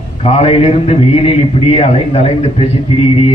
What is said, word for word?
காலையிலிருந்து வெயிலில் இப்படியே அலைந்து அலைந்து பேசி திரிகிறீ